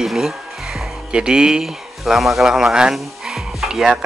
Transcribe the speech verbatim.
ini. Jadi lama kelamaan dia